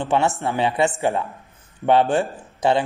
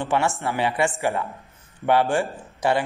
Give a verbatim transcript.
පනස් නවයක් රැස් කළා. බාබර් තරඟ